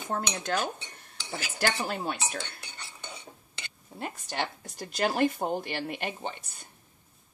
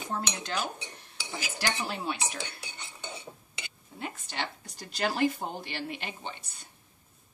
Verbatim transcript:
forming a dough, but it's definitely moister. The next step is to gently fold in the egg whites.